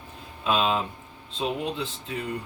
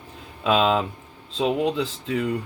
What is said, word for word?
Um, so we'll just do